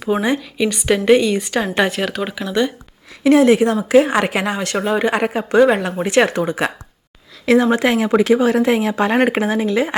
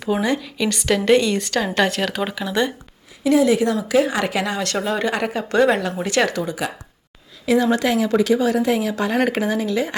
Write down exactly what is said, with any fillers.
Spoon instant ഈസ്റ്റാണ് കേട്ടോ ചേർത്ത് കൊടുക്കുന്നത്. ഇനി അതിലേക്ക് നമുക്ക് അരയ്ക്കാൻ ആവശ്യമുള്ള ഒരു അര കപ്പ് വെള്ളം കൂടി ചേർത്ത് കൊടുക്കുക. ഇനി നമ്മൾ തേങ്ങാപ്പൊടിക്ക് പകരം തേങ്ങാപ്പാലാണ് എടുക്കണമെന്നുണ്ടെങ്കിൽ